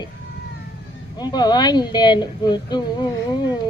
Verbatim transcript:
Boy lên vừa tu